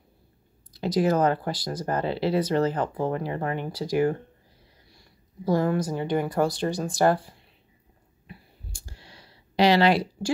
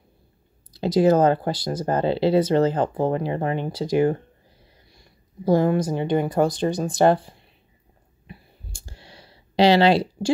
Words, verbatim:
I do get a lot of questions about it. It is really helpful when you're learning to do blooms and you're doing coasters and stuff. And I do